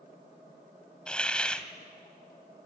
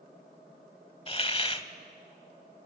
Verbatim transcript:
(no speech)